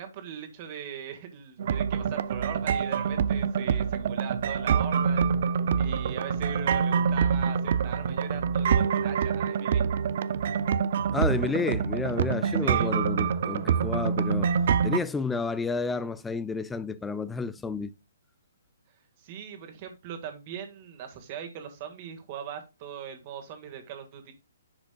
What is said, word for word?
por el hecho de tener que pasar por hordas y de repente se, se acumulaban todas las hordas y a veces uno le gustaba cierta arma. Yo era harto de Guantanacha, de melee. Ah, de melee, mirá, mirá, yo no me acuerdo con, con qué jugaba, pero tenías una variedad de armas ahí interesantes para matar a los zombies. Sí, por ejemplo, también asociado ahí con los zombies jugaba harto el modo zombies del Call of Duty.